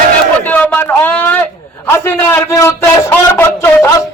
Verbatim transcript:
প্রতীয়মান হয় হাসিনার বিরুদ্ধে সর্বোচ্চ শাস্তি